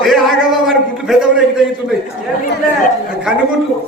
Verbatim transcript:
ఏ ఆగవా వారి గుట్టు పెద్దవలే తగ్గుతున్నాయి కన్నుగుట్లు